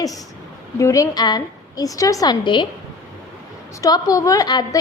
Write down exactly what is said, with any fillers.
During an Easter Sunday stopover at the